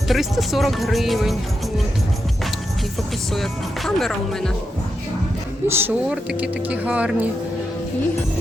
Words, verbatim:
триста сорок гривень. І фокусує камера у мене. І шортики такі гарні. І